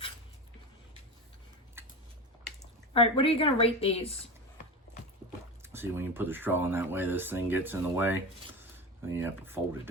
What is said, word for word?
All right, what are you going to rate these? See, when you put the straw in that way, this thing gets in the way. Then you have to fold it down.